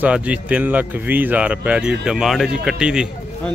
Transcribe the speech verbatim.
आज जी तीन लख भी हज़ार रुपए जी डिमांड है जी कट्टी दी।